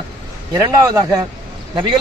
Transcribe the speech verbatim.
இரண்டாவதாக நபிகள்